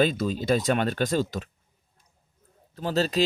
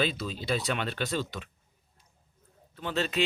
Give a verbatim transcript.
দুই, এটা হচ্ছে আমাদের কাছে উত্তর। তোমাদেরকে